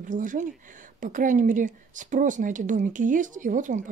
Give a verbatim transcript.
Предложение, по крайней мере, спрос на эти домики есть, и вот вам